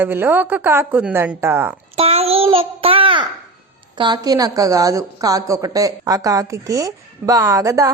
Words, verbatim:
అడవిలో ఒక కాకి ఉందంట. కాకి నక్క కాదు, కాకి ఒకటే. ఆ కాకి బాగా